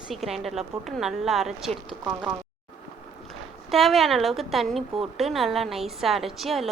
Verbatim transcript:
Mixie கிரைண்டரில் போட்டு நல்லா அரைச்சி எடுத்துக்கோங்க. தேவையான அளவுக்கு தண்ணி போட்டு நல்லா நைஸாக அரைச்சி அதில்